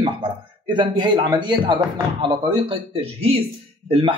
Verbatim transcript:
المحبرة. إذن بهي العمليات عرفنا على طريقة تجهيز المحبرة